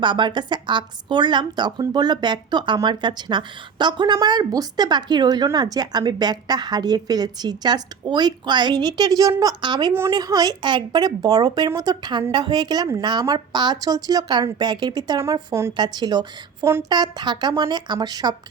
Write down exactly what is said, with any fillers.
বাবার কাছে আক্স করলাম, তখন বলল ব্যাগ তো আমার কাছে না। তখন আমার আর বুঝতে বাকি রইল না যে আমি ব্যাগটা হারিয়ে ফেলেছি। জাস্ট ওই কয়েক মিনিটের জন্য আমি মনে হয় একবারে বরফের মতো ঠান্ডা হয়ে গেলাম। না আমার পা চলছিল, কারণ ব্যাগের ভিতর আমার ফোনটা ছিল। ফোনটা থাকা মানে আমার সব